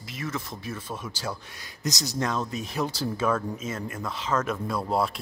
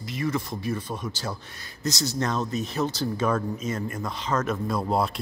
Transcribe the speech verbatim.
Beautiful, beautiful hotel. This is now the Hilton Garden Inn in the heart of Milwaukee.